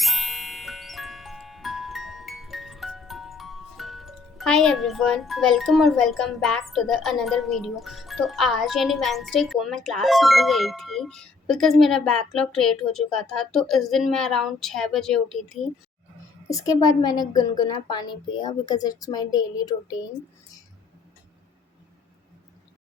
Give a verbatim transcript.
Hi everyone, welcome और welcome back to the another video. तो आज यानी वेंसडे को मैं क्लास नहीं गई थी बिकॉज़ मेरा बैकलॉग क्रिएट हो चुका था। तो इस दिन मैं अराउंड छः बजे उठी थी। इसके बाद मैंने गुनगुना पानी पिया because it's my daily routine.